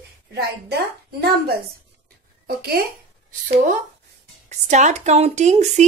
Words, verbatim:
write the numbers. Okay, so start counting. See